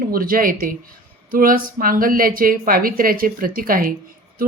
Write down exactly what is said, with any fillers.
ऊर्जा येते. तुळस मांगल्याचे, पावित्र्याचे प्रतीक आहे.